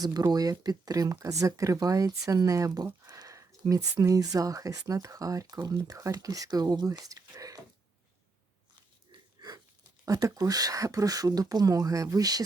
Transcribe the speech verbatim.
зброя, підтримка, закривається небо, міцний захист над Харковом, над Харківською областю. А також прошу допомоги вищі